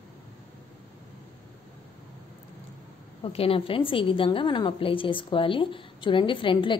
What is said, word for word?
ఓకేనా ఫ్రెండ్స్, ఈ విధంగా మనం అప్లై చేసుకోవాలి. చూడండి, ఫ్రంట్లో